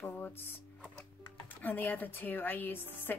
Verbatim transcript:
boards, and the other two I used to stick